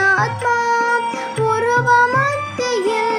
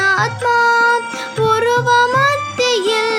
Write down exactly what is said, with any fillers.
ஆத்மா உருவ மத்தியில்